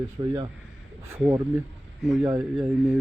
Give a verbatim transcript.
Що я в формі, ну я, я маю